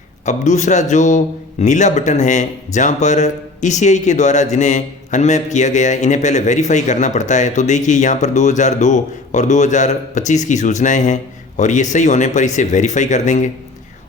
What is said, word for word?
अब दूसरा जो नीला बटन है जहाँ पर ई सी आई के द्वारा जिन्हें अनमैप किया गया है इन्हें पहले वेरीफाई करना पड़ता है। तो देखिए यहाँ पर दो हज़ार दो और दो हज़ार पच्चीस की सूचनाएं हैं और ये सही होने पर इसे वेरीफाई कर देंगे